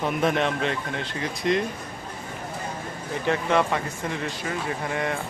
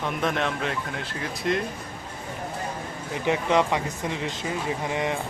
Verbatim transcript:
সন্ধানে আমরা এখানে এসে গেছি। এটা একটা পাকিস্তানি রেস্টুরেন্ট যেখানে